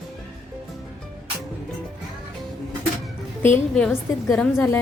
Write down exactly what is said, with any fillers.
तेल व्यवस्थित गरम झालं